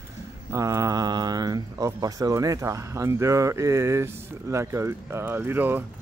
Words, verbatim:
uh, of Barceloneta, and there is like a, a little